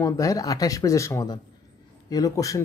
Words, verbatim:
অধ্যায়ের আঠাশ পেজের সমাধান। এগুলো কোশ্চেন